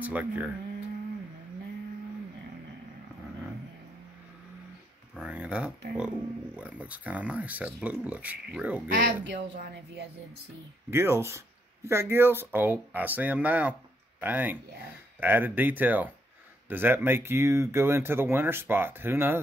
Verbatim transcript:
select your, uh, bring it up. Whoa, that looks kind of nice. That blue looks real good. I have gills on if you guys didn't see. Gills? You got gills? Oh, I see them now. Bang. Yeah. Added detail. Does that make you go into the winter spot? Who knows?